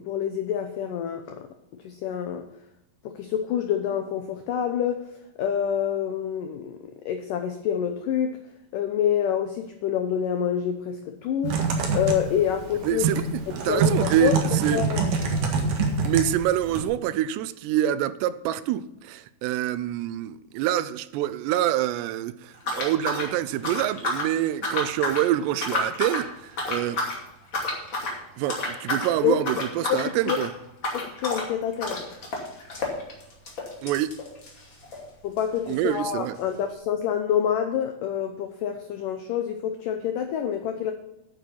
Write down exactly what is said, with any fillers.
pour les aider à faire un, un tu sais, un, pour qu'ils se couchent dedans confortable euh, et que ça respire le truc. Euh, mais euh, aussi tu peux leur donner à manger presque tout. Euh, et à côté, t'as raison. Et c'est... Mais c'est malheureusement pas quelque chose qui est adaptable partout. Euh, là, je pourrais, là euh, en haut de la montagne, c'est pesable, mais quand je suis en voyage ou quand je suis à Athènes, euh, enfin, tu peux pas avoir de compost à Athènes, quoi. Oui. Faut pas que tu oui, sois oui, en ce sens-là nomade euh, pour faire ce genre de choses. Il faut que tu aies un pied à terre, mais quoi qu'il